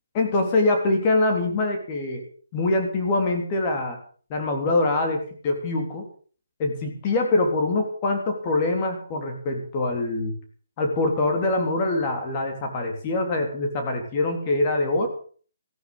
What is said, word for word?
Entonces ella aplica en la misma de que muy antiguamente la, la armadura dorada de, de Fiuco existía, pero por unos cuantos problemas con respecto al, al portador de la armadura la, la desaparecieron, o sea, desaparecieron que era de oro